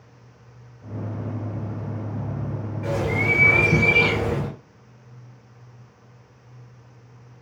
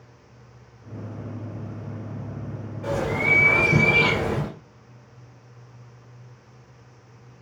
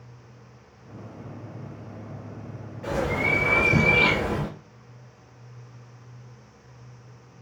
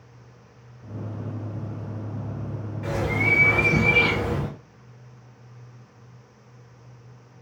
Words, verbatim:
(no speech)